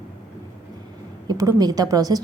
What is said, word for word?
ఇప్పుడు మిగతా ప్రాసెస్